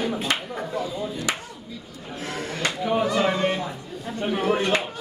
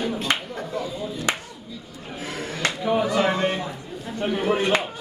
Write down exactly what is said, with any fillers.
Come on, Tony. Tony, really lost.